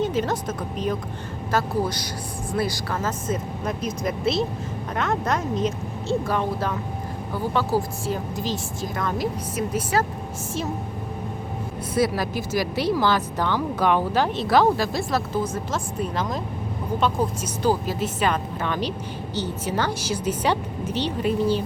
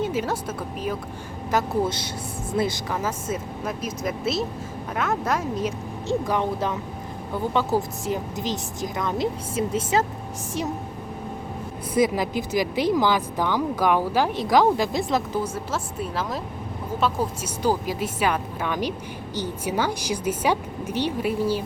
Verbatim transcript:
дев'яносто копійок. Також знижка на сир напівтвердий Радомир і Гауда. В упаковці двісті грамів сімдесят сім. Сир напівтвердий Маасдам, Гауда і Гауда без лактози пластинами. В упаковці сто п'ятдесят грамів і ціна шістдесят дві гривні.